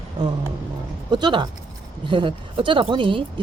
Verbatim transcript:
어, 뭐 어쩌다 어쩌다 보니